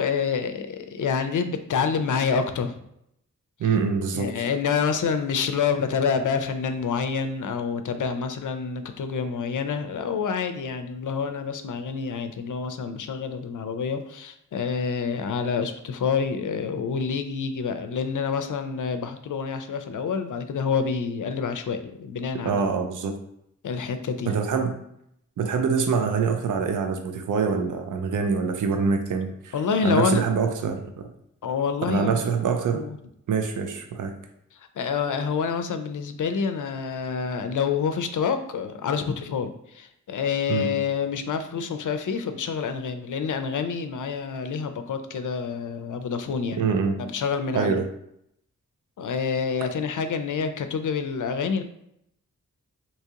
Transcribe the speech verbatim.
آه، يعني دي بتتعلم معايا اكتر. امم بالظبط. ان انا مثلا مش اللي هو بتابع بقى فنان معين او بتابع مثلا كاتيجوري معينه، لا هو عادي يعني اللي هو انا بسمع اغاني عادي، اللي هو مثلا بشغل العربيه آه على سبوتيفاي، آه واللي يجي يجي بقى، لان انا مثلا بحط له اغنيه عشوائيه في الاول، بعد كده هو بيقلب عشوائي بناء على اه بالظبط. الحته انت دي. بتحب بتحب تسمع اغاني اكتر على ايه، على سبوتيفاي ولا انغامي ولا في برنامج تاني؟ والله عن لو نفسي بحب انا اكتر انا عن والله نفسي بحب اكتر. ماشي ماشي معاك. آه، هو انا مثلا بالنسبه لي انا لو هو في اشتراك على سبوتيفاي، امم آه، مش معايا فلوس ومش عارف ايه، فبشغل انغامي، لان انغامي معايا ليها باقات كده فودافون يعني، انا امم بشغل من عليه. ايوه. آه، تاني حاجه ان هي كاتيجوري الاغاني